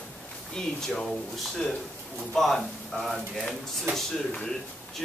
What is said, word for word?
一九五四五八啊年逝世日。